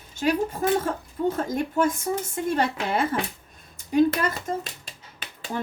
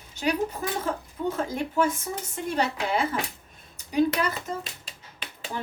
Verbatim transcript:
Je vais vous prendre pour les poissons célibataires une carte